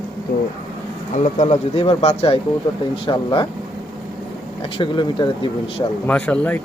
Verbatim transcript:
তো আল্লাহ তাআলা যদি এবার বাঁচায় কবুতরটা ইনশাআল্লাহ একশো কিলোমিটারে দিব ইনশাআল্লাহ। মাশাআল্লাহ।